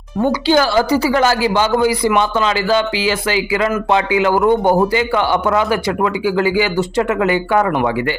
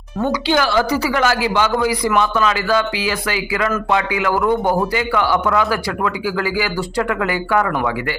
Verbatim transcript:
ಮುಖ್ಯ ಅತಿಥಿಗಳಾಗಿ ಭಾಗವಹಿಸಿ ಮಾತನಾಡಿದ ಪಿಎಸ್ಐ ಕಿರಣ್ ಪಾಟೀಲ್ ಅವರು ಬಹುತೇಕ ಅಪರಾಧ ಚಟುವಟಿಕೆಗಳಿಗೆ ದುಶ್ಚಟಗಳೇ ಕಾರಣವಾಗಿದೆ.